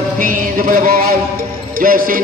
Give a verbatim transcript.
Team the ball, jersey